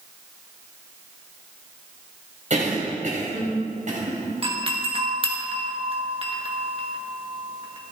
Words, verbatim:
(no speech)